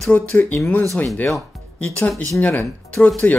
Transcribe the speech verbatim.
트로트 입문서인데요. 이천이십 년은 트로트